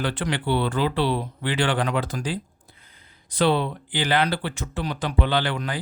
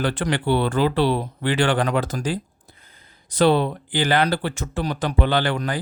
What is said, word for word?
వెళ్ళొచ్చు. మీకు రూటు వీడియోలో కనబడుతుంది. సో ఈ ల్యాండ్కు చుట్టూ మొత్తం పొలాలే ఉన్నాయి.